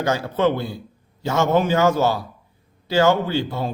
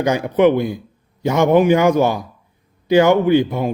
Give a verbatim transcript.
ကိုင်အဖွဲ့ဝင်ရာပေါင်းများစွာတရားဥပဒေဘောင်